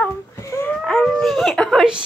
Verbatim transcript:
I'm the ocean.